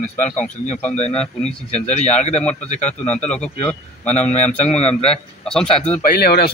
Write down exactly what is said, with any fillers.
municipal council की मफम देना police सिंचन जरी यार के दे मोट पजे खरा तुनंत लोग पियो माना मैम संग मंगम द्रे असम साइड पहिले और